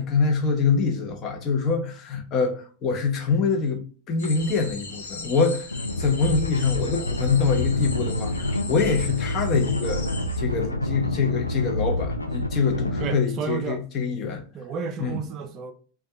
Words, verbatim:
刚才说的这个例子的话，就是说，呃，我是成为了这个冰激凌店的一部分。我在某种意义上，我的股份到一个地步的话，我也是他的一个这个这个这个这个老板，这个董事会的这个这个议员。对，我也是公司的所有